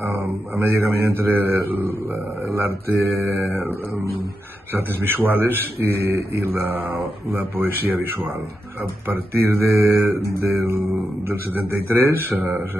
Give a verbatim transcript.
a medio camino entre el, el arte, las artes visuales y, y la, la poesía visual. A partir de, del, del setenta y tres